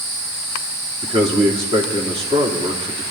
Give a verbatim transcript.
because we expect in a struggler to